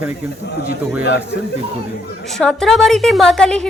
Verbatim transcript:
এখানে কিন্তু পূজিত হয়ে আসছেন দীর্ঘদিন। সাঁতরাবাড়িতে মা কালী